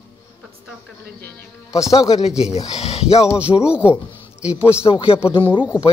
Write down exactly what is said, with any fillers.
Подставка для денег. Подставка для денег. Я уложу руку, и после того, как я подниму руку,